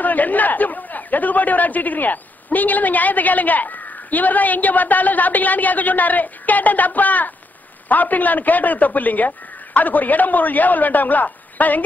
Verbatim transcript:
எதுக்கு போட்டி ஒரு அடிச்சுட்டு இருக்கீங்க? நீங்களும் இந்த நியாயத்தை கேளுங்க. இவர் தான் எங்க பார்த்தாலும் சாப்பிட்டீங்களான்னு கேட்க சொன்னாரு. கேட்டேன் தப்பா? சாப்பிட்டீங்களான்னு கேட்டது தப்பு இல்லைங்க. அதுக்கு ஒரு இடம் பொருள் ஏவல் வேண்டாங்களா? நான் எங்க